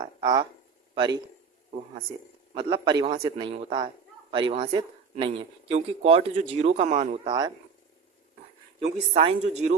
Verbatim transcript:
आ परि वहांसित, मतलब परिभाषित नहीं होता है, परिभाषित नहीं है, क्योंकि कॉट जो जीरो का मान होता है, क्योंकि साइन जो जीरो